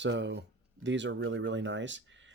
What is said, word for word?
So these are really, really nice.